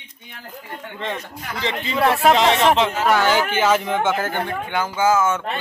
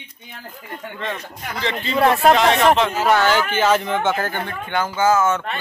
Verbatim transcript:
पूरा पूरे टीम को पूरा है कि आज मैं बकरे का मीट खिलाऊंगा और